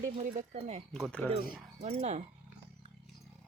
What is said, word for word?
ಮುರಿಬೇಕು ತಾನೆ ಗೊತ್ತಿಲ್ಲ ಮಣ್ಣ